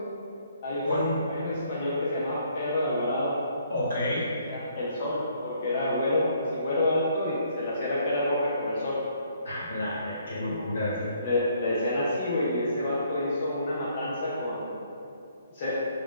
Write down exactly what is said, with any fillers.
Hay un, hay un español que se llama Pedro de Alvarado, Ok. que era el Sol, porque era güero, así güero alto y se le hacía la cara roja con el sol. La, qué locura, sí. Le, le decían así, güey, y ese vato hizo una matanza con... Se,